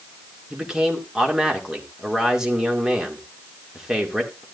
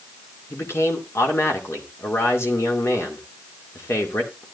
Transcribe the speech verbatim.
he became automatically a rising young man, the favorite,